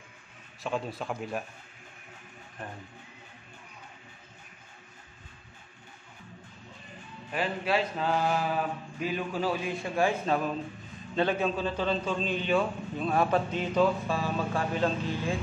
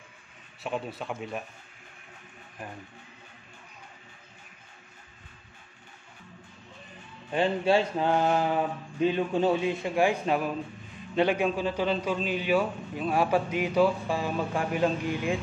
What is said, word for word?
saka dun sa kabila. Ayan. Ayan guys, na bilog ko na uli siya guys. Na, nalagyan ko na to ng tornilyo, yung apat dito sa magkabilang gilid.